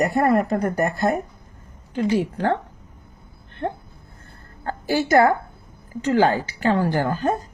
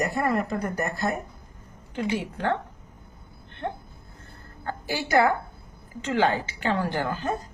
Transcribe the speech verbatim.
দেখেন আমি আপনাদের দেখাই, একটু ডিপ না, হ্যাঁ, এইটা একটু লাইট কেমন যেন, হ্যাঁ।